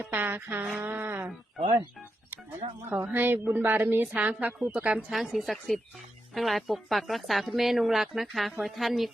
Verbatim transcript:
ตาค่ะขอให้บุญบารมีช้างพระครูประกรรมช้างสิ่งศักดิ์สิทธิ์ทั้งหลายปกปักรักษาคุณแม่นงรักนะคะขอให้ท่านมี